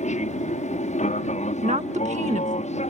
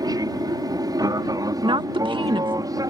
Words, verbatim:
Not the pain of